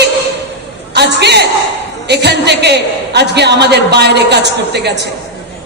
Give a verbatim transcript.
আজকে এখান থেকে আজকে আমাদের বাইরে কাজ করতে গেছে।